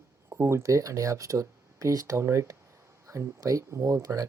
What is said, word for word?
Google Pay and App Store. Please download it and buy more products.